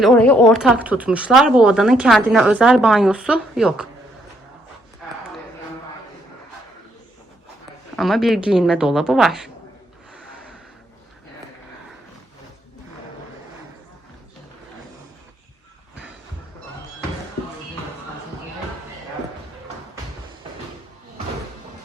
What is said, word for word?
Orayı ortak tutmuşlar. Bu odanın kendine özel banyosu yok. Ama bir giyinme dolabı var.